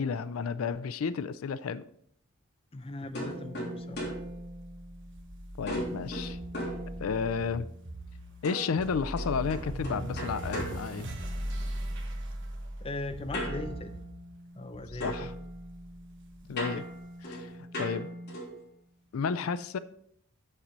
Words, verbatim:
جميلة يا عم، انا بابريشيت الاسئله الحلوه. احنا بدأت نجاوب سوا. طيب ماشي. آه، ايه الشهاده اللي حصل عليها الكاتب عباس العقاد معايا؟ آه، كان معاك ابتدائي تاني او اعدادي صح. كده. تمام. طيب، ما الحاسه